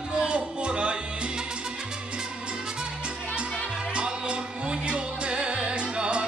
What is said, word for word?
por ahí al orgullo de